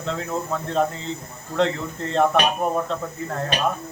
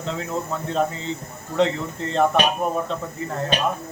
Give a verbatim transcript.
नवीन मंदिर आम्ही पुढे घेऊन ते आता आठवा वर्षाचा दिन आहे हा